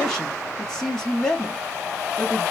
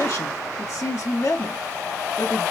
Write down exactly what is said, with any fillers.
It seems he meant it. But the